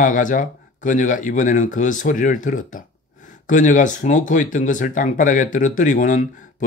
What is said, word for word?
나아가자 그녀가 이번에는 그 소리를 들었다. 그녀가 수놓고 있던 것을 땅바닥에 떨어뜨리고는